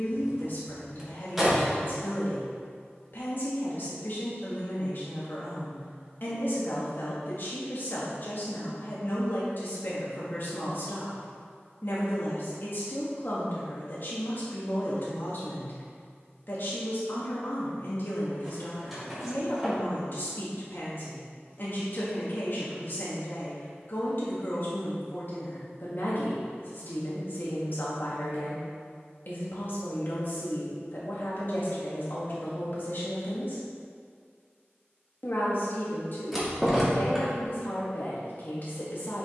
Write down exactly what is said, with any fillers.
relieved this burden of heavy responsibility. Pansy had a sufficient illumination of her own, and Isabel felt that she herself just now had no light to spare for her small stock. Nevertheless, it still clung to her that she must be loyal to Osmond, that she was on her honor in dealing with his daughter. She made up her mind to speak to Pansy, and she took an occasion the same day, going to the girls' room before dinner. But Maggie, said Stephen, seeing himself by her again, is it possible you don't see that what happened yesterday has altered the whole position of things? Roused Stephen, too. Laying up in his hard bed, he came to sit beside